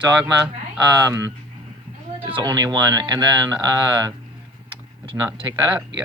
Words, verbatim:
Dogma. Um, there's only one, and then uh, I did not take that up yet.